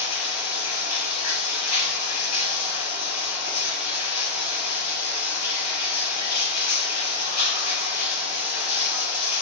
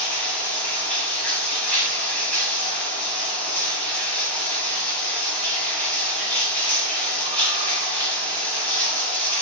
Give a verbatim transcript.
(no speech)